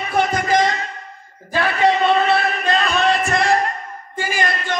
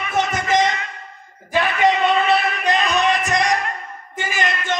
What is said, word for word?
পক্ষ থেকে যাকে মনোনয়ন দেওয়া হয়েছে তিনি একজন